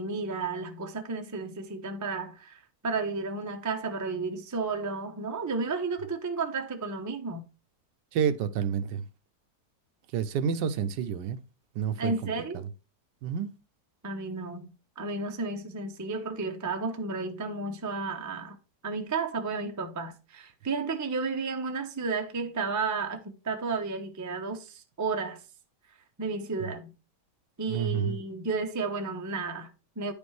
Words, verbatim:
mira, las cosas que se necesitan para, para vivir en una casa, para vivir solo, ¿no? Yo me imagino que tú te encontraste con lo mismo. Sí, totalmente. Que se me hizo sencillo, ¿eh? No fue ¿En serio? complicado. Ujú. A mí no, a mí no se me hizo sencillo porque yo estaba acostumbradita mucho a, a, a mi casa, pues a mis papás. Fíjate que yo vivía en una ciudad que estaba, que está todavía, que queda dos horas de mi ciudad. Ujú. Y yo decía, bueno, nada, me